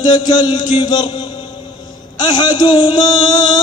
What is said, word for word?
ذاك الكبر أحدهما